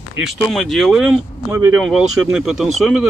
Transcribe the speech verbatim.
И что мы делаем? Мы берем волшебный потенциометр